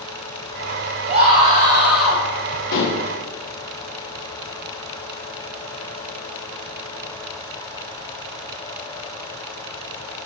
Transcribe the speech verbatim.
(no speech)